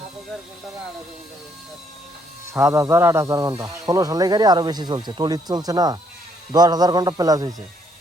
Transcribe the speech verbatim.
সাত হাজার আট হাজার ঘন্টা ষোলোশো গাড়ি আরো বেশি চলছে, টলির চলছে না, দশ হাজার ঘন্টা প্লাস হয়েছে।